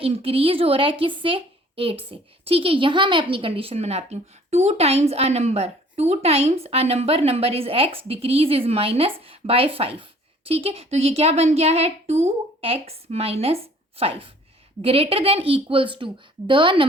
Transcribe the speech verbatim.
Increase हो रहा है किससे, एट से। ठीक है, यहां मैं अपनी कंडीशन बनाती हूँ, two times a number, two times a number, number is x, decrease is minus by five. ठीक है, तो ये क्या बन गया है, to x minus five greater than equals to the